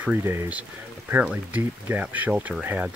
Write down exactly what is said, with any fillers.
three days. Apparently Deep Gap Shelter had